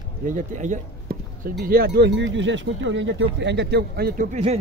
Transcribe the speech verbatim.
E ainda tem, ainda, se dizer a dois mil e duzentos conteúdos, ainda tem, ainda tem, ainda tem o presente.